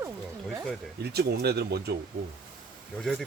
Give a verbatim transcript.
어, 더 있어야 돼. 일찍 오는 애들은 먼저 오고 여자애들이